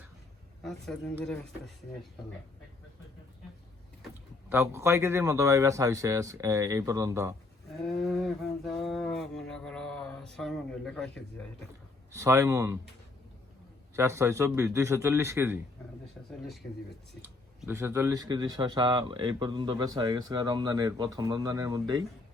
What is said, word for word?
আচ্ছা দিন ধরে বেচতেছি মাশাআল্লাহ। তাও কয় কেজির মতো ভাই বেচা হইছে এই পর্যন্ত? এখন তো মনে করো ছয় মন হইলে কয় কেজি হয় এটা? ছয় মন চার ছয় চব্বিশ দুইশো চল্লিশ কেজি। দুইশো চল্লিশ কেজি বেচছি। দুইশো চল্লিশ কেজি শসা এই পর্যন্ত বেচা হয়ে গেছে রমজানের প্রথম রমজানের মধ্যেই।